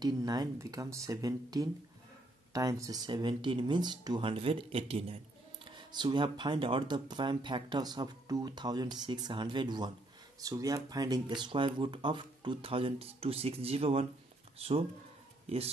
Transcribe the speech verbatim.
ninety-nine becomes seventeen times seventeen means two hundred eighty-nine. So we have find out the prime factors of two thousand six hundred one. So we are finding the square root of two thousand six hundred one. So